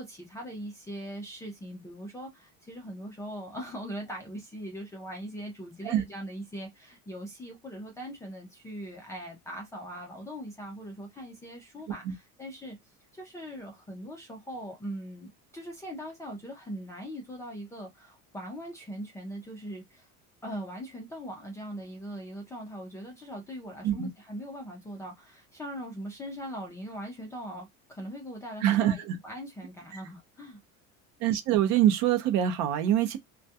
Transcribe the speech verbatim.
其他的一些事情，比如说，其实很多时候我可能打游戏，也就是玩一些主机类的这样的一些游戏，或者说单纯的去哎打扫啊、劳动一下，或者说看一些书吧。但是就是很多时候，嗯，就是现当下，我觉得很难以做到一个完完全全的，就是呃完全断网的这样的一个一个状态。我觉得至少对于我来说，目前还没有办法做到。像那种什么深山老林完全断网，可能会给我带来很大的一个不安全感啊。但是我觉得你说的特别好啊，因为现